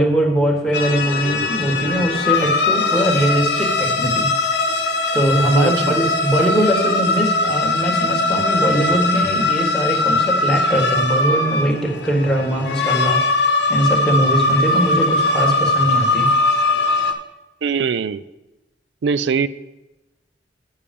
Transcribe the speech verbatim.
Bollywood warfare वाली movie होती है उससे हटके थोड़ा रियलिस्टिक टेक्निकली। तो हमारा बॉलीवुड असल में मिस मैं समझता हूँ कि बॉलीवुड में ये सारे कॉन्सेप्ट लैक करते हैं। बॉलीवुड में वही टिपिकल ड्रामा मसाला इन सब पे मूवीज़ बनती है, तो मुझे कुछ खास पसंद नहीं आती। हम्म नहीं सही।